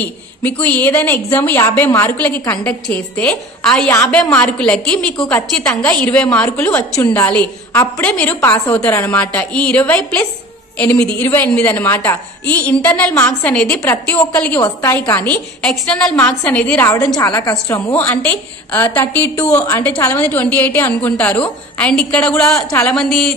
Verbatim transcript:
మీకు ఏదైనా ఎగ్జామ్ యాభై మార్కులకి కండక్ట్ చేస్తే ఆ యాభై మార్కులకి మీకు ఖచ్చితంగా ఇరవై మార్కులు వచ్చి ఉండాలి. అప్పుడే మీరు పాస్ అవుతారు అనమాట. ఈ ఇరవై ప్లస్ ఎనిమిది ఇరవై ఎనిమిది అనమాట. ఈ ఇంటర్నల్ మార్క్స్ అనేది ప్రతి ఒక్కరికి వస్తాయి, కానీ ఎక్స్టర్నల్ మార్క్స్ అనేది రావడం చాలా కష్టము. అంటే థర్టీ టూ అంటే చాలా మంది ట్వంటీ ఎయిట్ అనుకుంటారు. అండ్ ఇక్కడ కూడా చాలా మంది